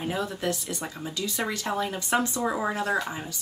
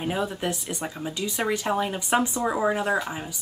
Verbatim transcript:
I know that this is like a Medusa retelling of some sort or another. I'm assuming